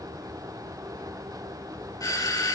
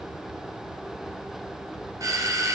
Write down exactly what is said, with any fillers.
(no speech)